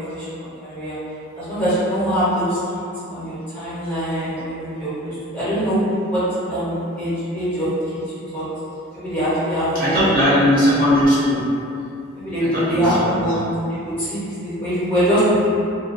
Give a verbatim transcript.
vision area. As long as you don't have those things on your timeline, maybe you're close to, I don't know what um age age of kids you taught. Maybe they actually have I thought that in secondary school. maybe I they, thought they in have secondary phones, school. they could see these things. But if you were just